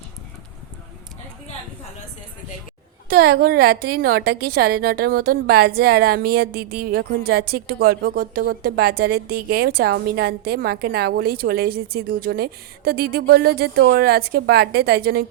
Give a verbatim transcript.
তো এখন রাত্রি নটা কি সাড়ে নটার মতন বাজে, আর আমি আর দিদি এখন যাচ্ছি একটু গল্প করতে করতে বাজারের দিকে চাউমিন আনতে। মাকে না বলেই চলে এসেছি দুজনে। তো দিদি বলল যে তোর আজকে বার্থডে, তাই জন্য